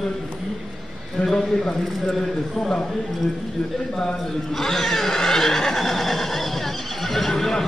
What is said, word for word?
ici, présentée par Elisabeth de Sombardier, une fille de Edman, avec une